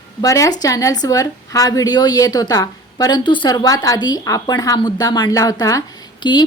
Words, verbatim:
बऱ्याच चॅनल्सवर हा व्हिडिओ येत होता, परंतु सर्वात आधी आपण हा मुद्दा मांडला होता की